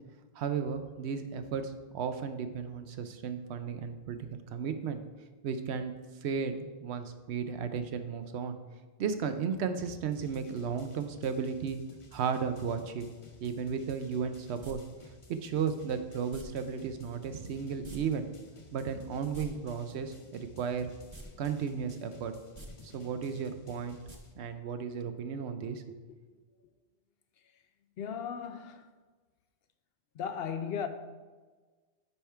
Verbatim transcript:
However, these efforts often depend on sustained funding and political commitment, which can fade once media attention moves on. This con- inconsistency makes long term stability harder to achieve, even with the U N support. It shows that global stability is not a single event but an ongoing process that requires continuous effort. So, what is your point and what is your opinion on this? Yeah, the idea